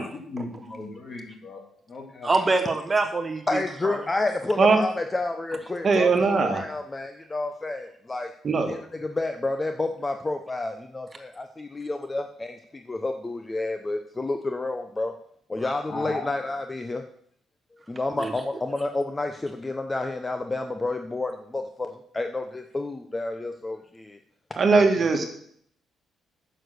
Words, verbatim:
I'm back on the map on these. Hey, Drew, I had to pull up that town real quick. Hell nah. Around, man. You know what I'm saying? Like, no. Get a nigga back, bro. They're both my profiles. You know what I'm saying? I see Lee over there. I ain't speak with her bougie ass, but salute to the room, bro. Well, y'all do the late night, I'll be here. You know, I'm on, I'm, on, I'm on an overnight shift again. I'm down here in Alabama, bro. It's bored as a motherfucker. Ain't no good food down here, so shit. I know you just